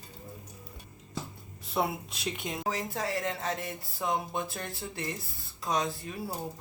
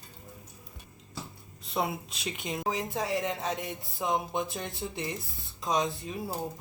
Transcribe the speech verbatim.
some chicken. I went ahead and added some butter to this because you know